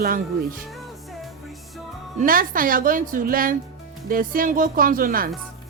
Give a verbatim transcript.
language. Next time you are going to learn the single consonants